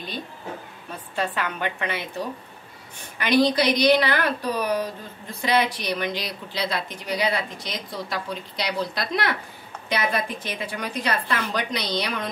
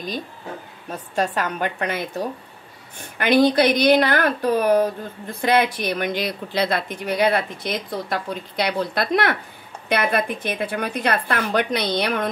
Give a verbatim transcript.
मस्त असा आंबटपणा येतो आणि ही कैरी आहे ना तो दुसऱ्या याची आहे, म्हणजे कुठल्या जातीची, वेगळ्या जातीची आहे, चोतापुरी की काय बोलतात ना त्या जातीची आहे, त्याच्यामुळे ती जास्त आंबट नाहीये म्हणून